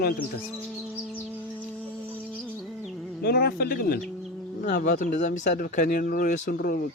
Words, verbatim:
አንተም ታስብ መኖር አፈልግም ምን አባቱ እንደዛ የሚሳደብ ከኔ ኑሮ የሱን ኑሮ